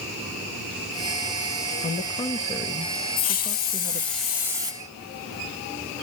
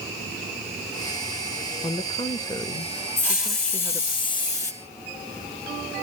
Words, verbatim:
On the contrary, she thought she had a